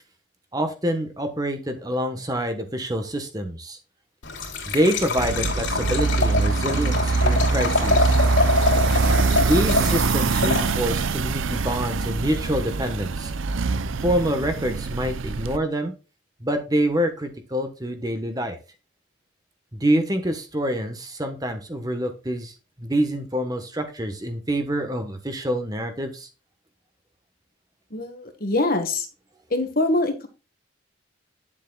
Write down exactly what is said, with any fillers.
often operated alongside official systems. They provided flexibility and resilience during crises. These systems reinforce community bonds and mutual dependence. Formal records might ignore them, but they were critical to daily life. Do you think historians sometimes overlook these, these informal structures in favor of official narratives? Well, yes. Informal ec-